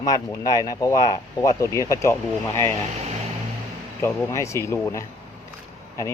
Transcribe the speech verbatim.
สามารถหมุนได้นะเพราะว่าเพราะว่าตัวนี้เขาเจาะรูมาให้นะเจาะรูมาให้สี่รูนะ